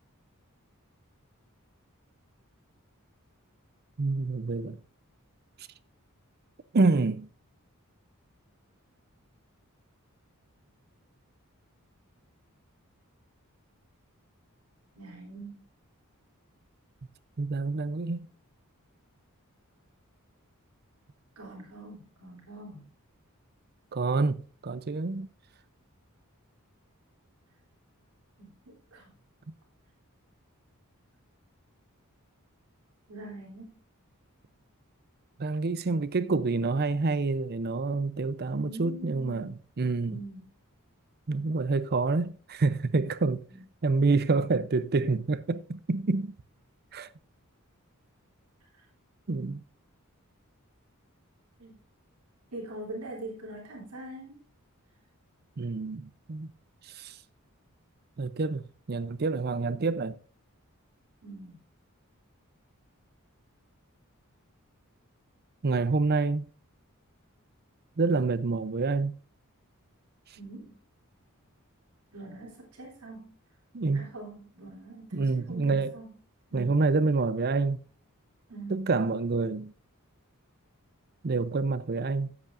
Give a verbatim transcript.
Hmm, bene. Mm. Đang đang nghĩ. Còn không, còn không. Còn, còn chứ. Dài. Đang nghĩ xem cái kết cục gì nó hay hay để nó tếu táo một chút nhưng mà ừ, Ừ. nó cũng phải hơi khó đấy. Còn em mi có phải tuyệt tình. Ừ. Thì có vấn đề gì cứ nói thẳng ra ấy. Ừ. Rồi tiếp này. Nhắn tiếp này, Hoàng nhắn tiếp này. Ừ. Ngày hôm nay rất là mệt mỏi với anh. Ừ. Vừa nói sắp chết xong. Ừ. À không, vừa nói thậm chí Ừ. không chết Ngày, xong. ngày hôm nay rất mệt mỏi với anh. Ừ. Tất cả mọi người đều quay mặt với anh.